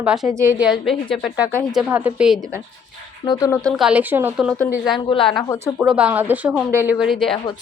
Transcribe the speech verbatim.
বাসায় যেয়ে দিয়ে আসবে, হিজাবের টাকা হিজাব হাতে পেয়ে দেবেন। নতুন নতুন কালেকশন, নতুন নতুন ডিজাইনগুলো আনা হচ্ছে, পুরো বাংলাদেশে হোম ডেলিভারি দেওয়া হচ্ছে।